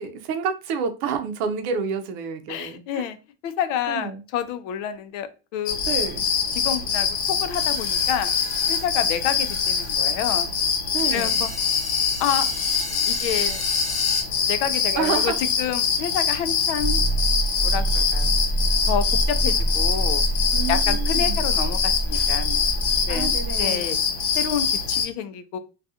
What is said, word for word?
예 생각지 못한 전개로 이어지네요 이게. 예. 회사가 네. 저도 몰랐는데 그 네. 직원분하고 톡을 하다 보니까 회사가 매각이 됐다는 거예요. 그래 네. 갖고 아 이게 매각이 돼 가지고 지금 회사가 한참 뭐라 그럴까요? 더 복잡해지고 약간 큰 음. 회사로 넘어갔으니깐 아 네 네네. 네 새로운 규칙이 생기고